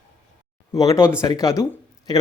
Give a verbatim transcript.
ఒకటోది సరికాదు. ఇక్కడ